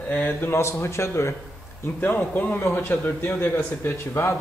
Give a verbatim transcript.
é, do nosso roteador. Então, como o meu roteador tem o D H C P ativado,